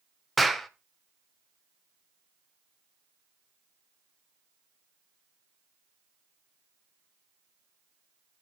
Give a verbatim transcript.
(no speech)